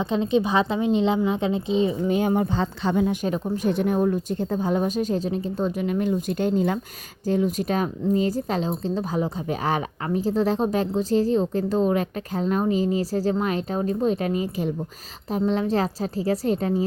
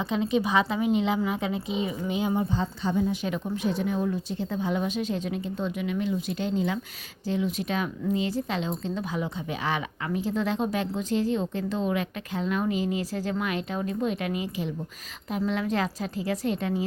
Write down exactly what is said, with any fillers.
কেন কি ভাত আমি নিলাম না, কেন কি মেয়ে আমার ভাত খাবে না সেরকম, সেই জন্য ও লুচি খেতে ভালোবাসে, সেই জন্য কিন্তু ওর জন্য আমি লুচিটাই নিলাম, যে লুচিটা নিয়েছি তাহলে ও কিন্তু ভালো খাবে। আর আমি কিন্তু দেখো ব্যাগ গুছিয়েছি, ও কিন্তু ওর একটা খেলনাও নিয়ে নিয়েছে যে মা এটাও নিব, এটা নিয়ে খেলবো। তো আমি বললাম যে আচ্ছা ঠিক আছে এটা নিয়ে